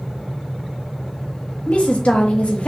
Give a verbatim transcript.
Missus Darling is